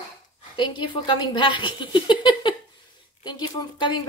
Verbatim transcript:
Thank you for coming back. Thank you for coming back.